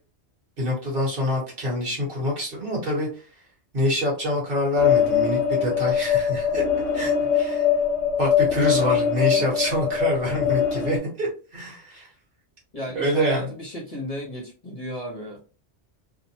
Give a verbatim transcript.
Bir noktadan sonra artık kendi işimi kurmak istiyorum ama tabii ne iş yapacağıma karar vermedim. Minik bir detay. Bak bir pürüz var. Ne iş yapacağıma karar vermemek gibi. Ya iş Öyle yani. hayatı bir şekilde geçip gidiyor abi.